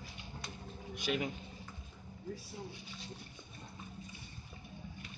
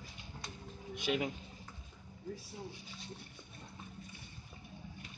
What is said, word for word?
Shaving. You're so